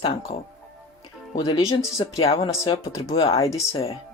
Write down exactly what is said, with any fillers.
tankov. Udeleženci za prijavo na sejo potrebujejo I D S E.